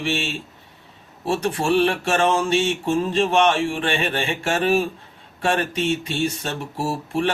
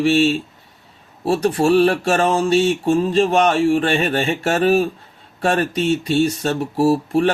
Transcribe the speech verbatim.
वे उत्फुल्ल करौंदी कुंज वायु रह रह कर करती थी सबको पुलक